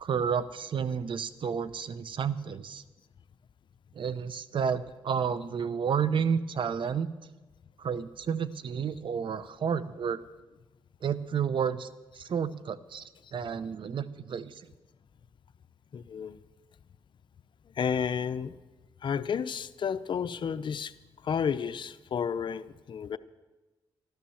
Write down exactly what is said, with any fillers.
Corruption distorts incentives. Instead of rewarding talent, creativity, or hard work, it rewards shortcuts and manipulation. Mhm. And I guess that also discourages foreign investment.